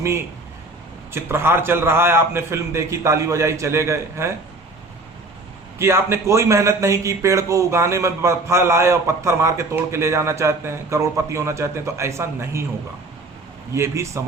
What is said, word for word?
चित्रहार चल रहा है, आपने फिल्म देखी, ताली बजाई, चले गए हैं, कि आपने कोई मेहनत नहीं की, पेड़ को उगाने में फल आए और पत्थर मार के तोड़ के ले जाना चाहते हैं, करोड़पति होना चाहते हैं, तो ऐसा नहीं होगा, ये भी समझ